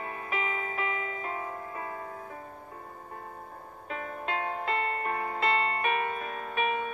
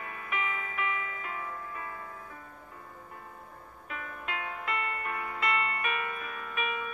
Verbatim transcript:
(no speech)